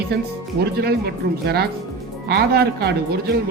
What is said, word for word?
licence original மற்றும் xerox, Aadhaar card original